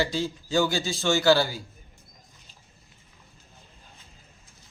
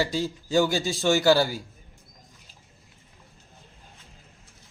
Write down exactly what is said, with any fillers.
साठी योग्य ती सोय करावी।